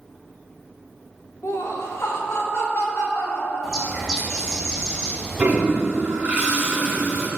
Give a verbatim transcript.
(no speech)